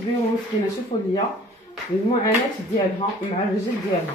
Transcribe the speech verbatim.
بيهم مسكينه. شوفوا ليا المعاناه ديالها مع الرجل ديالها.